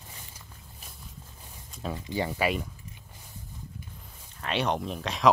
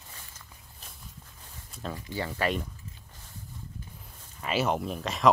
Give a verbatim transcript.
Dàn cây nè, hải hồn dàn cây hồn.